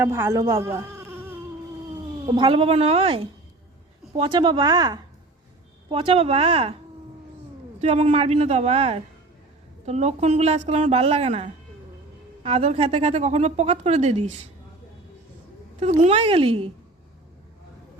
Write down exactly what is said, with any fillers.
ভালো বাবা, ও ভালো বাবা নয়, পচা বাবা, পচা বাবা। তুই আমাকে মারবি না তো আবার? তোর লক্ষণগুলো আজকাল আমার ভালো লাগে না। আদর খেতে খেতে কখন বা পকাত করে দিয়ে দিস। তুই তো ঘুমাই গেলি।